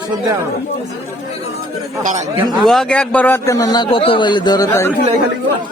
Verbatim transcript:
একবার না কত বলি ধরো তাই